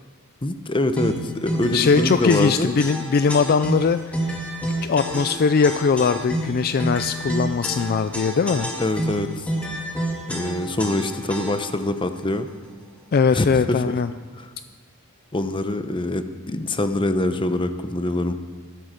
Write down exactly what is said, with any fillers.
Evet, evet, öyle bir Şey bölüm çok de ilginçti. vardı. Bilim, bilim adamları atmosferi yakıyorlardı güneş enerjisi kullanmasınlar diye, değil mi? Evet, evet. Ee, sonra işte tabii başlarında patlıyor. Evet, evet, aynen. Onları e, insanlara enerji olarak kullanıyorlar.